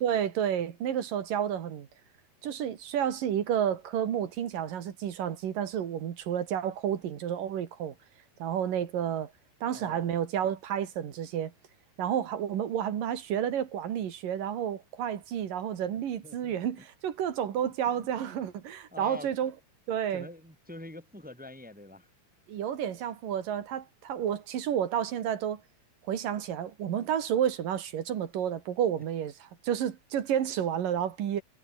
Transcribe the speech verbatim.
对对，那个时候教的很，就是虽然是一个科目，听起来好像是计算机，但是我们除了教 coding 就是 Oracle，然后那个当时还没有教 Python 这些，然后还我们我还还学了那个管理学，然后会计，然后人力资源，就各种都教这样，然后最哦，终对。整就是一个复合专业，对吧？有点像复合教育，他他我其实我到现在都回想起来，我们当时为什么要学这么多的？不过我们也就是就坚持完了，然后毕业。